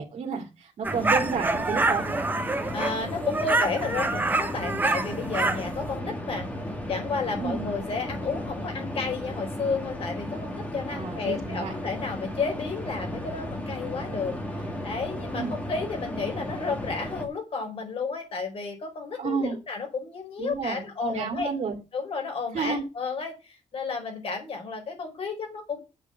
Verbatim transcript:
cũng như là nó còn đơn giản từ lúc đó. À, nó cũng vui vẻ và đơn giản, tại tại vì bây giờ nhà có con nít mà, chẳng qua là mọi người sẽ ăn uống không có ăn cay như hồi xưa thôi, tại vì có con nít cho nó ăn kèm, không thể nào mà chế biến làm mấy cái món cay quá được. Đấy, nhưng mà không khí thì mình nghĩ là nó rôm rã hơn lúc còn mình luôn ấy, tại vì có con nít ừ. thì lúc nào nó cũng nhéo nhéo cả, nó ồn ào ấy, đúng rồi, nó ồn ào hơn ấy, nên là mình cảm nhận là cái không khí chắc nó cũng